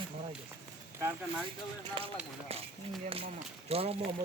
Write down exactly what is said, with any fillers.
মারা গেছে কার কার নারকেল লাগবে না মামা গরম